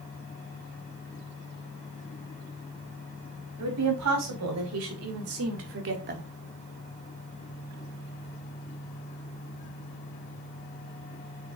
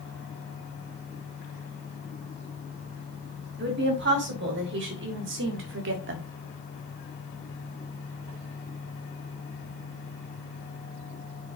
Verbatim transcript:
It would be impossible that he should even seem to forget them.